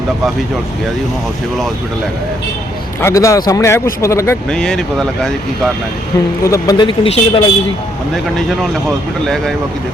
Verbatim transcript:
ਦਾ ਕਾਫੀ ਝੁਲਸ ਗਿਆ ਜੀ, ਉਹਨੂੰ ਸਿਵਲ ਹਸਪੀਟਲ ਲੈ ਗਏ। ਅੱਗ ਦਾ ਸਾਹਮਣੇ ਆਇਆ ਕੁਝ ਪਤਾ ਲੱਗਾ? ਨਹੀਂ, ਇਹ ਨਹੀਂ ਪਤਾ ਲੱਗਾ ਜੀ ਕੀ ਕਾਰਨ ਹੈ ਜੀ। ਉਹਦਾ ਬੰਦੇ ਦੀ ਕੰਡੀਸ਼ਨ ਕਿੱਦਾਂ ਲੱਗਦੀ ਸੀ? ਬੰਦੇ ਕੰਡੀਸ਼ਨ ਹੁਣ ਹਸਪੀਟਲ ਲੈ ਗਏ, ਬਾਕੀ